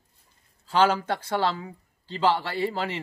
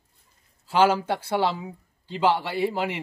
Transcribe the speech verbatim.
halam tak salam kiba ga e manin